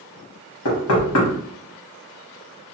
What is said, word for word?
(no speech)